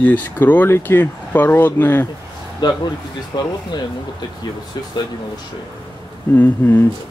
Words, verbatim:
Есть кролики породные. Да, кролики здесь породные, ну вот такие вот, все в стадии малышей. Угу.